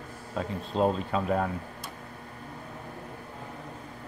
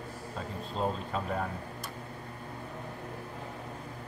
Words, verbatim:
so I can slowly come down